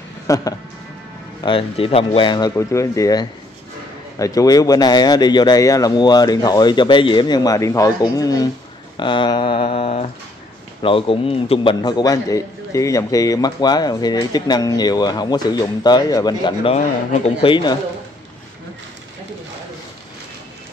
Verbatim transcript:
Rồi, chỉ tham quan thôi cô chú anh chị ơi. Rồi, chủ yếu bữa nay á, đi vô đây á, là mua điện thoại cho bé Diễm, nhưng mà điện thoại cũng à, loại cũng trung bình thôi cô bác anh chị, chứ nhầm khi mắc quá, nhầm khi chức năng nhiều rồi không có sử dụng tới, rồi bên cạnh đó nó cũng phí nữa.